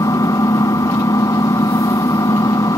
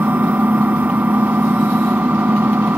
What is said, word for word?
(no speech)